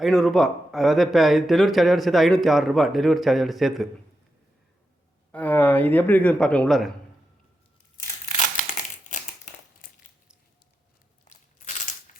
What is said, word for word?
ஐநூறுரூபா, அதாவது இப்போ டெலிவரி சார்ஜோடு சேர்த்து ஐநூற்றி ஆறு ரூபா டெலிவரி சார்ஜோடு சேர்த்து. இது எப்படி இருக்குதுன்னு பார்க்கலாம் உள்ளார.